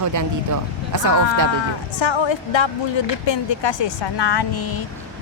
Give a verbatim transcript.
dito as a O F W? Uh, sa O F W, depende kasi sa nani,